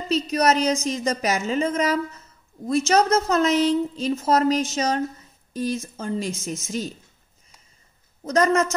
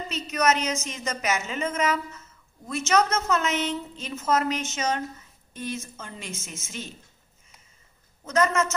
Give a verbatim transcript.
P Q R S is the parallelogram. Which of the following information is unnecessary? उदाहरणार्थ